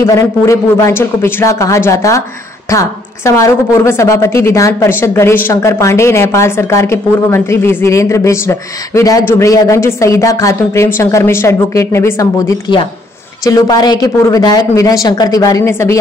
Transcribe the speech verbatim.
वरन पूरे पूर्वांचल को पिछड़ा कहा जाता था। समारोह को पूर्व सभापति विधान परिषद गणेश शंकर पांडे, नेपाल सरकार के पूर्व मंत्री वीरेंद्र मिश्र, विधायक डुमरियागंज सईदा खातून प्रेम शंकर मिश्र एडवोकेट ने भी संबोधित किया। चिल्लूपार है कि पूर्व विधायक विनय शंकर तिवारी ने सभी